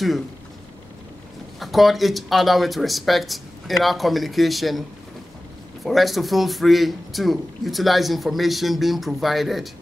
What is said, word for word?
to accord each other with respect in our communication, for us to feel free to utilize information being provided.